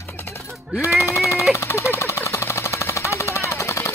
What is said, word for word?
Ih.